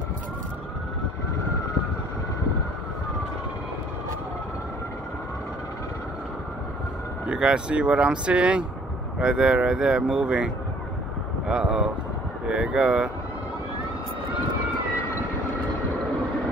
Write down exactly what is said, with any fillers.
You guys see what I'm seeing? Right there, right there, moving. Uh-oh. Here you go.